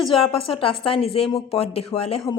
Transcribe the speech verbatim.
যোৱাৰ পাছত ৰাস্তাই নিজেই মোক পথ দেখুৱালে।